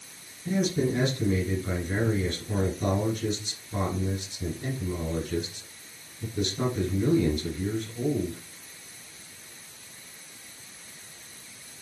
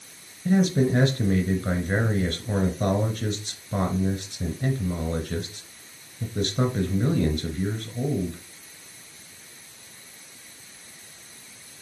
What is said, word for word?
It has been estimated by various ornithologists, botanists, and entomologists that the stump is millions of years old.